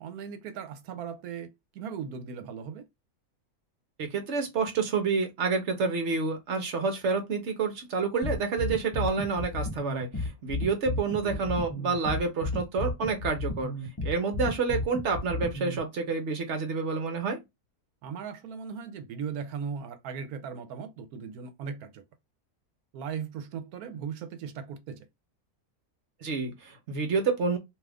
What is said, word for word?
অনলাইনে ক্রেতার আস্থা বাড়াতে কিভাবে উদ্যোগ নিলে ভালো হবে? এক্ষেত্রে স্পষ্ট ছবি, আগের ক্রেতার রিভিউ আর সহজ ফেরত নীতি কর চালু করলে দেখা যায় যে সেটা অনলাইনে অনেক আস্থা বাড়ায়। ভিডিওতে পণ্য দেখানো বা লাইভে প্রশ্নোত্তর অনেক কার্যকর। এর মধ্যে আসলে কোনটা আপনার ব্যবসায় সবচেয়ে কা বেশি কাজে দেবে বলে মনে হয়? আমার আসলে মনে হয় যে ভিডিও দেখানো আর আগের ক্রেতার মতামত নতুনদের জন্য অনেক কার্যকর। লাইভ প্রশ্নোত্তরে ভবিষ্যতে চেষ্টা করতে চাই। জি, ভিডিওতে পণ্য